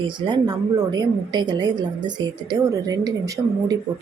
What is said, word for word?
ஸ்டேஜில் நம்மளுடைய முட்டைகளை இதில் வந்து சேர்த்துட்டு ஒரு ரெண்டு நிமிஷம் மூடி போட்டு